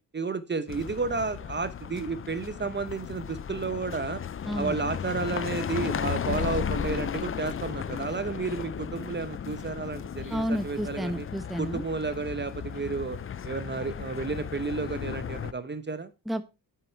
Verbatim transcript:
ఇది గూడా వచ్చేసి ఇది గూడా ఆచ్ ది పెళ్ళికి సంబంధించిన దుస్తుల్లో గూడా ఆహ్, హ్మ్. వాళ్ళ ఆచారాలనేది ఆహ్, ఫాలో అవ్వకుండా ఇలాంటివి కూడా చేస్తా ఉన్నారు కదా! అలాగే మీరు మీ కుటుంబంలో ఏమన్నా చూసారా? అలాంటి జరిగిన అవును. సన్నివేశాలు చూసాను. గాని, చూసాను. కుటుంబంలో గాని లేపోతే మీరు ఏమన్నా రి ఆహ్, వెళ్ళిన పెళ్ళిలో గాని ఇలాంటియేమన్నా గమనించారా? గప్